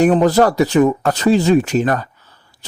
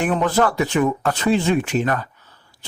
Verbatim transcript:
因为么子的就啊吹水天呐，